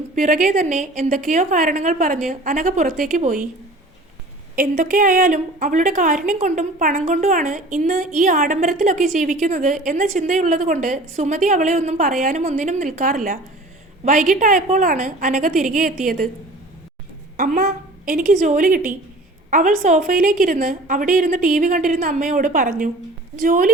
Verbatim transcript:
പിറകെ തന്നെ എന്തൊക്കെയോ കാരണങ്ങൾ പറഞ്ഞ് അനഘ പുറത്തേക്ക് പോയി. എന്തൊക്കെയായാലും അവളുടെ കാരുണ്യം കൊണ്ടും പണം കൊണ്ടുമാണ് ഇന്ന് ഈ ആഡംബരത്തിലൊക്കെ ജീവിക്കുന്നത് എന്ന ചിന്തയുള്ളത് കൊണ്ട് സുമതി അവളെ ഒന്നും പറയാനും ഒന്നിനും നിൽക്കാറില്ല. വൈകിട്ടായപ്പോഴാണ് അനഘ തിരികെ എത്തിയത്. അമ്മ, എനിക്ക് ജോലി കിട്ടി. അവൾ സോഫയിലേക്കിരുന്ന് അവിടെ ഇരുന്ന് ടി വി കണ്ടിരുന്ന അമ്മയോട് പറഞ്ഞു. ജോലി